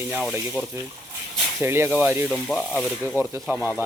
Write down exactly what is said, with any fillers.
കഴിഞ്ഞാൽ അവിടേക്ക് കുറച്ച് ചെളിയൊക്കെ വാരി ഇടുമ്പോൾ അവർക്ക് കുറച്ച് സമാധാനം